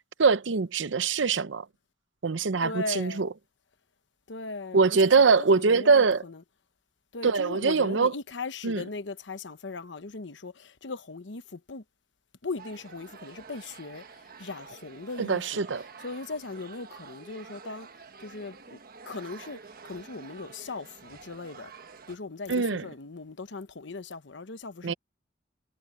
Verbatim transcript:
特定指的是什么，我们现在还不清对楚。对，我觉得，我觉得，对，就对，我觉得是我觉有没有，得你一开始的嗯那个猜想非常好，就是你说这个红衣服不不一定是红衣服，可能是被血染红的是的，是衣服，的，所以我就在想有没有可能就是说当就是可能是可能是我们有校服之类的，比如说我们在一个宿舍里，嗯，我们都穿统一的校服，然后这个校服是没